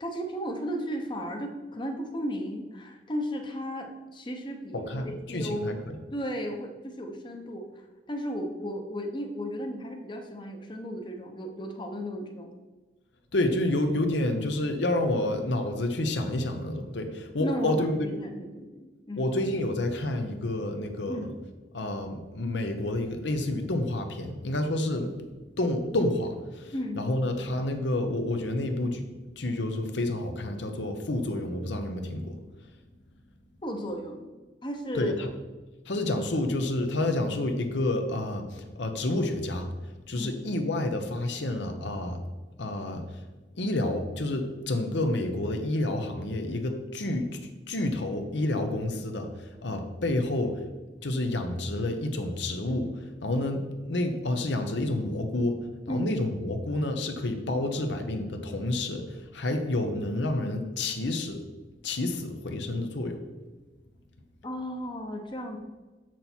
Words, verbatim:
它其实苹果出的剧反而就可能不出名，但是它其实比好看，剧情还可以。对，我就是有深度。但是我我我一我觉得你还是比较喜欢有深度的这种，有有讨论度的这种。对，就有有点就是要让我脑子去想一想的那种。对我哦，那我对不对？推荐你，我最嗯近有在看一个那个嗯呃美国的一个类似于动画片，应该说是动动画。然嗯，后呢，它那个我我觉得那一部剧剧就是非常好看，叫做《副作用》，我不知道你有没有听过。副作用，它对，它是它是讲述就是它在讲述一个呃呃植物学家，就是意外的发现了啊啊、呃呃医疗就是整个美国的医疗行业一个巨巨头医疗公司的啊、呃背后就是养殖了一种植物，然后呢那哦、呃是养殖了一种蘑菇，然后那种嗯蘑菇呢是可以包治百病的同时，还有能让人起死起死回生的作用。哦这样